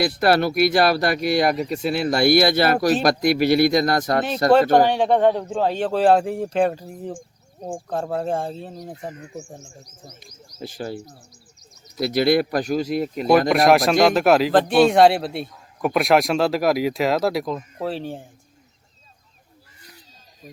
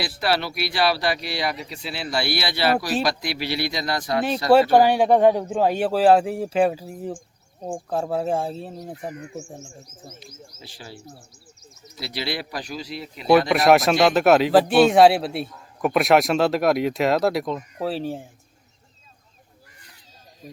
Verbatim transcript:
ਤੁਹਾਨੂੰ ਕੀ ਜਾਪਦਾ ਕਿ ਅੱਗ ਕਿਸੇ ਨੇ ਲਾਈ ਆ ਜਾਂ ਕੋਈ ਬੱਤੀ ਬਿਜਲੀ ਤੇ ਨਾ ਸਾਥ ਨਹੀਂ ਕੋਈ ਪਤਾ ਨਹੀਂ ਲੱਗਾ। ਸਾਡੇ ਉਧਰੋਂ ਆਈ ਆ ਕੋਈ ਆਖਦੀ ਜੀ ਫੈਕਟਰੀ ਜੀ ਉਹ ਕਾਰੋਬਾਰ ਕੇ ਆ ਗਈ ਨਹੀਂ ਨਾ ਸਾਨੂੰ ਕੋਈ ਪਤਾ ਲੱਗਾ ਕਿੱਥੋਂ ਆਈ। ਅੱਛਾ ਜੀ ਤੇ ਜਿਹੜੇ ਪਸ਼ੂ ਸੀ ਕਿੱਲਿਆਂ ਦੇ ਕੋਈ ਪ੍ਰਸ਼ਾਸਨ ਦਾ ਅਧਿਕਾਰੀ ਬੱਦੀ ਸਾਰੇ ਬੱਦੀ ਕੋਈ ਪ੍ਰਸ਼ਾਸਨ ਦਾ ਅਧਿਕਾਰੀ ਇੱਥੇ ਆਇਆ ਤੁਹਾਡੇ ਕੋਲ? ਕੋਈ ਨਹੀਂ ਆਇਆ।